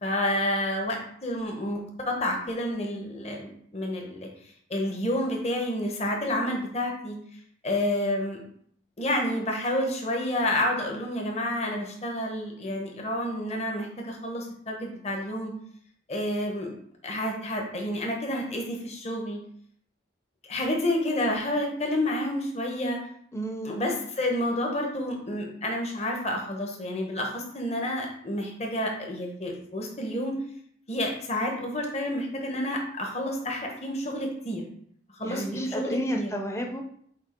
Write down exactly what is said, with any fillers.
فوقت مُقتطع كده من ال من ال اليوم بتاعي، من ساعات العمل بتاعتي، آمم، يعني باحاول شوية أقعد أقول لهم يا جماعة أنا باشتغل، يعني راعوا إن أنا محتاجة أخلّص الtarget بتاع اليوم، آمم، هت هت يعني أنا كده هاتأذي في الشغل، حاجات زي كده، باحاول أتكلم معاهم شوية، إمم. بس الموضوع برضه م أنا مش عارفة أخلّصه، يعني بالأخص إن أنا محتاجة ي في في وسط اليوم في ساعات overtime محتاجة إن أنا أخلّص أحرق فيهم شغل كتير، أخلّص يعني فيهم مش شغل قادرين كبير. يستوعبوا